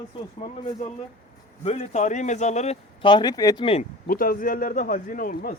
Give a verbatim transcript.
Osmanlı mezarlığı. Böyle tarihi mezarları tahrip etmeyin. Bu tarz yerlerde hazine olmaz.